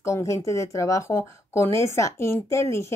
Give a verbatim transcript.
con gente de trabajo con esa inteligencia